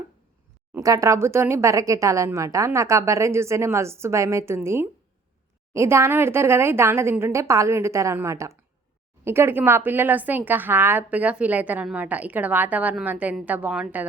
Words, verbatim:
ఇంకా ట్రబ్బుతోని బర్రెకెట్టాలన్నమాట. నాకు ఆ బర్రెని చూస్తేనే మస్తు భయం అవుతుంది. ఈ దాన పెడతారు కదా, ఈ దాన తింటుంటే పాలు పిండుతారనమాట. ఇక్కడికి మా పిల్లలు వస్తే ఇంకా హ్యాపీగా ఫీల్ అవుతారనమాట. ఇక్కడ వాతావరణం అంతా ఎంత బాగుంటుందో.